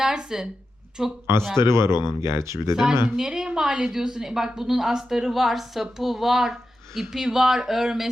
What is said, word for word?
dersin. Çok astarı yani, var onun gerçi bir de değil mi? Sen nereye mal ediyorsun? Bak bunun astarı var, sapı var, ipi var, örmesi